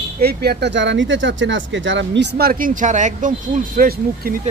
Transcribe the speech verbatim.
এই পেয়ারটা যারা নিতে চাচ্ছেন আজকে, যারা মিস মার্কিং ছাড়া একদম ফুল ফ্রেশ মুখী নিতে